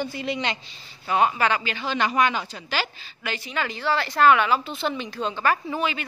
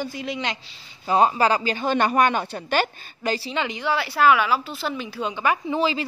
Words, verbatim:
Di Linh này. Đó, và đặc biệt hơn là hoa nở chuẩn Tết. Đấy chính là lý do tại sao là Long Tu Xuân bình thường các bác nuôi bây giờ